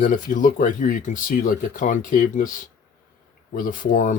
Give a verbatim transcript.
Then if you look right here, you can see like a concaveness where the forearm